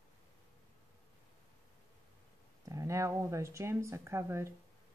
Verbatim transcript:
So now all those gems are covered